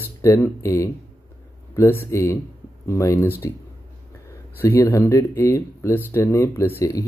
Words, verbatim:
ten a plus a minus d. So here one hundred a plus ten a plus a.